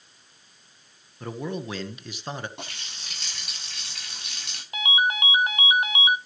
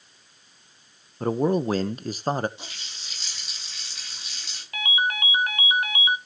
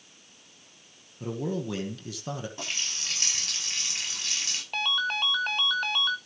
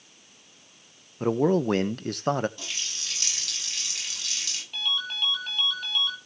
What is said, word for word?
But a whirlwind is thought of